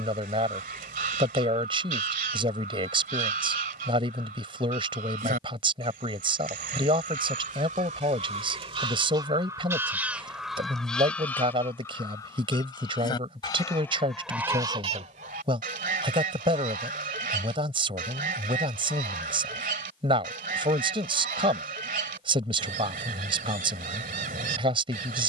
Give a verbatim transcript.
another matter, but they are achieved as everyday experience, not even to be flourished away by potsnappery itself. But he offered such ample apologies and was so very penitent that when Lightwood got out of the cab, he gave the driver a particular charge to be careful of him. Well, I got the better of it, and went on sorting, and went on singing to myself. Now, for instance, come, said Mister Boffin in his bouncing way, past a